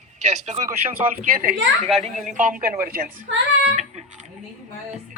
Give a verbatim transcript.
क्या इस पे कोई क्वेश्चन सॉल्व किए थे रिगार्डिंग यूनिफॉर्म कन्वर्जेंस?